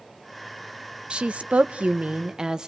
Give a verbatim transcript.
She spoke, you mean, as